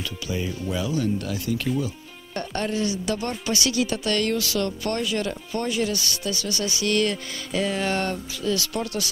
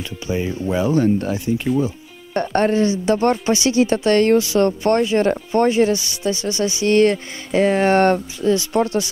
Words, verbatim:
to play well, and I think he will. Ar dabar pasikeitė tai jūsų požiūris, tas visas į e, sporto